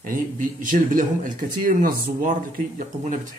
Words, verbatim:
يعني بجلب لهم الكثير من الزوار لكي يقومون بتحقيق